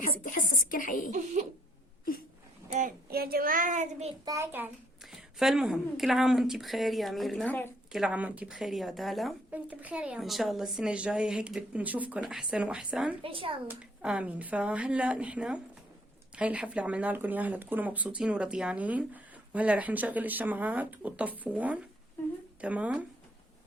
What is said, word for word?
يا ستي حصه سكين حقيقي. يا جماعه هذا بيتاكل. فالمهم كل عام وانت بخير يا ميرنا، كل عام وانت بخير يا دالا. انت بخير يا ماما. ان شاء الله السنه الجايه هيك بنشوفكم احسن واحسن ان شاء الله. امين. فهلا نحن هاي الحفله عملنا لكم اياها لتكونوا مبسوطين ورضيانين، وهلا رح نشغل الشمعات وتطفون. تمام.